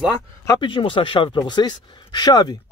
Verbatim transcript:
lá. Rapidinho mostrar a chave para vocês. Chave